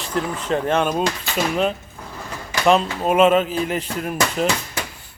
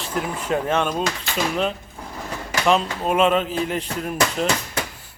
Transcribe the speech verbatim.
iyileştirmişler. Yani bu kısımda tam olarak iyileştirilmişler.